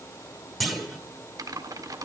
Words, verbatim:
(no speech)